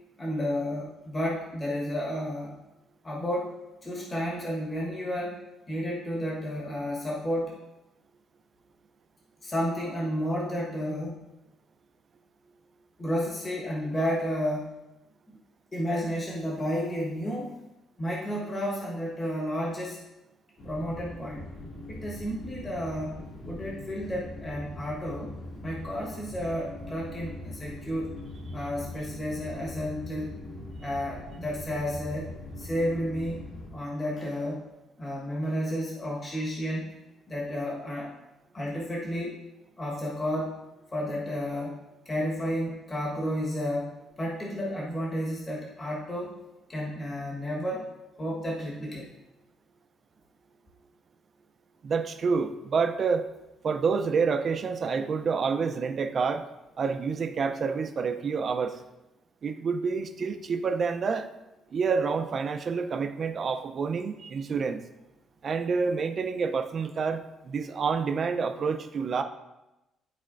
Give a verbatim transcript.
and uh, but there is a uh, about choose times and when you are needed to that uh, support something and more that uh, grocery and bad uh, imagination the buying a new microprops and that uh, largest promoted point. It is simply the wouldn't feel that an auto. My course is a truck in secure uh, specialized essential uh, that has uh, saved me on that uh, uh, memorizes oxygen that uh, uh, ultimately of the car for that uh, clarifying cargo is a particular advantages that auto can uh, never hope that replicate. That's true, but uh, for those rare occasions, I could always rent a car or use a cab service for a few hours. It would be still cheaper than the year round financial commitment of owning insurance and uh, maintaining a personal car. This on demand approach to life